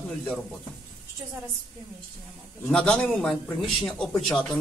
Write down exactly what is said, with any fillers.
для роботи. Що зараз з приміщенням? На даний момент приміщення опечатане.